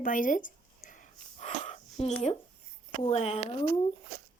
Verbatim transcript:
buys it. New. Well,